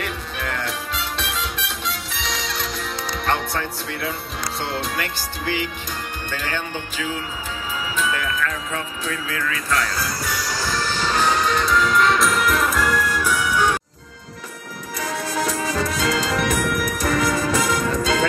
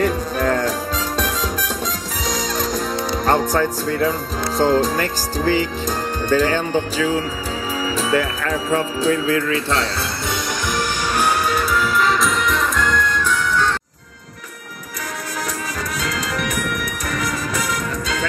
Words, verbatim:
uh, outside Sweden. So next week, the end of June, the aircraft will be retired.